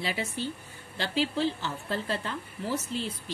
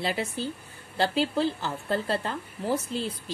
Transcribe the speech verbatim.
Let us see. The people of Calcutta mostly speak